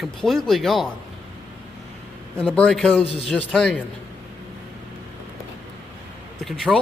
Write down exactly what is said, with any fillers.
completely gone. And the brake hose is just hanging. The control